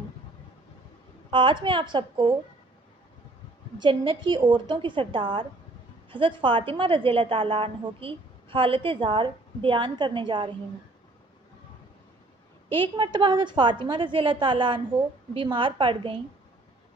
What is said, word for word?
आज मैं आप सबको जन्नत की औरतों की सरदार हज़रत फ़ातिमा रज़ियल्लाहु ताला अन्हा की हालत ज़ार बयान करने जा रही हूँ। एक मरतबा हज़रत फ़ातिमा रज़ियल्लाहु ताला अन्हा बीमार पड़ गईं